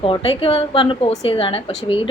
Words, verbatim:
ഫോട്ടോയ്ക്ക് പറഞ്ഞ് പോസ്റ്റ് ചെയ്തതാണ്, പക്ഷെ വീഡിയോ